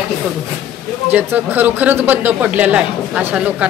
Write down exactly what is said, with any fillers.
ज्याचं खरोखरच बंद पडलेलं आहे अशा लोकांना